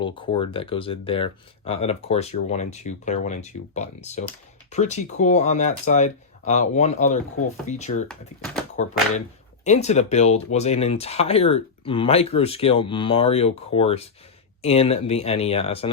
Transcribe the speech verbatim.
little cord that goes in there. Uh, and of course your one and two, player one and two buttons. So pretty cool on that side. Uh, one other cool feature I think it's incorporated into the build was an entire micro scale Mario course in the N E S. And